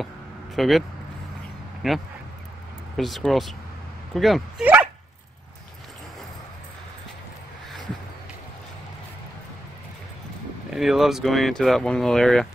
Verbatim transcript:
Feel good? Yeah? Where's the squirrels? Go get them. And he loves going into that one little area.